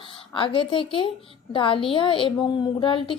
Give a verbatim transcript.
আগে থেকে ডালিয়া এবং মুগ ডালটি